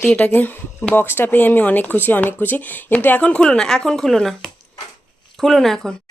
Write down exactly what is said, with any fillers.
এটাকে বক্সটা পেয়ে আমি অনেক খুশি অনেক খুশি কিন্তু এখন খুলো না এখন খুলো না খুলো না এখন